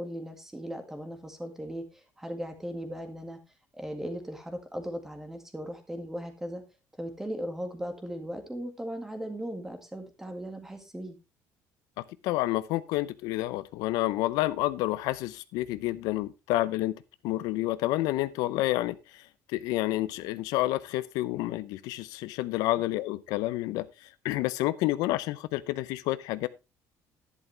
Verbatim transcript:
أقول لنفسي لأ طب أنا فصلت ليه، هارجع تاني بقى إن أنا آآ لقلة الحركة أضغط على نفسي وأروح تاني وهكذا، فبالتالي إرهاق بقى طول الوقت، وطبعًا عدم نوم بقى بسبب التعب اللي أنا باحس بيه. أكيد طبعًا مفهوم كل اللي أنتِ بتقوليه دوّة، وأنا والله مقدّر وحاسس بيكِ جدًا وبالتعب اللي أنتِ بتمُرّي بيه، وأتمنى إن أنتِ والله يعني ت يعني إن ش إن شاء الله تخفّي وما يجيلكيش الس الشد العضلي أو الكلام من ده. بس ممكن يكون عشان خاطر كده في شوية حاجات